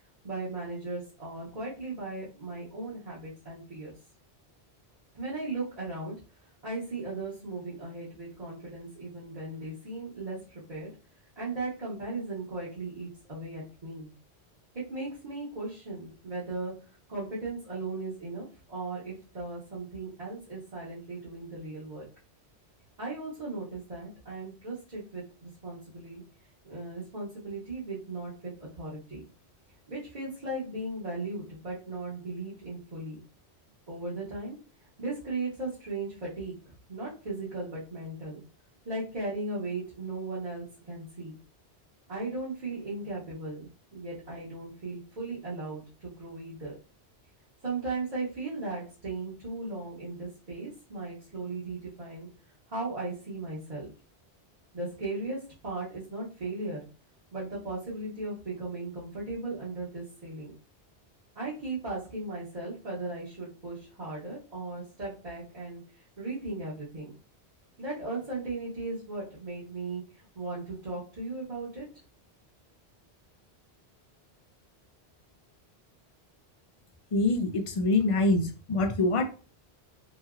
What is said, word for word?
by managers, or quietly by my own habits and fears. When I look around, I see others moving ahead with confidence even when they seem less prepared, and that comparison quietly eats away at me. It makes me question whether competence alone is enough or if the something else is silently doing the real work. I also notice that I am trusted with responsibility, uh, responsibility with not with authority, which feels like being valued but not believed in fully. Over the time, this creates a strange fatigue, not physical but mental, like carrying a weight no one else can see. I don't feel incapable, yet I don't feel fully allowed to grow either. Sometimes I feel that staying too long in this space might slowly redefine how I see myself. The scariest part is not failure, but the possibility of becoming comfortable under this ceiling. I keep asking myself whether I should push harder or step back and rethink everything. That uncertainty is what made me want to talk to you about it. Hey, it's very nice what you are